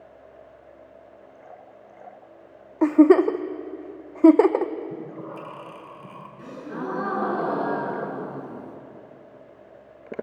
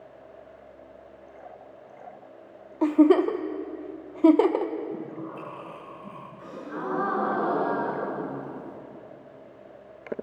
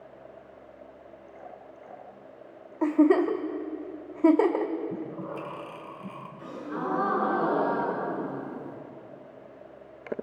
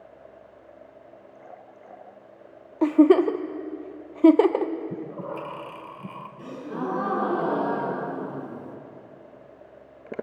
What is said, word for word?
(no speech)